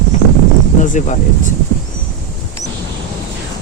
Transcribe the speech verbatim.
називається.